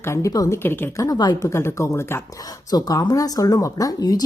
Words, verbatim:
கண்டிப்பாக வந்து கிடைக்கிறதுக்கான வாய்ப்புகள் இருக்கு உங்களுக்கு. ஸோ காமனாக சொல்லணும் அப்படின்னா யூஜி